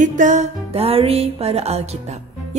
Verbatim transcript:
Cerita daripada Alkitab.